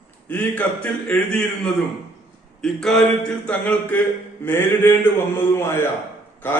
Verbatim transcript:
ഈ കത്തിൽ എഴുതിയിരുന്നതും ഇക്കാര്യത്തിൽ തങ്ങൾക്ക് നേരിടേണ്ടി വന്നതുമായ